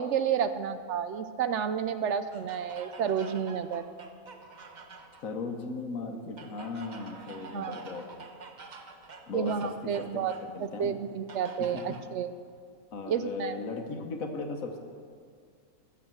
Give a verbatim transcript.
के लिए रखना था। इसका नाम मैंने बड़ा सुना है, सरोजनी नगर। सरोजनी मार्केट, हाँ सरोजनी हाँ, मार्केट, कि बहुत वहाँ सस्ती पे सस्ती बहुत कपड़े मिलते सस्ते मिल जाते हैं हैं। अच्छे। ये और सुना है मैंने। लड़कियों के कपड़े तो सब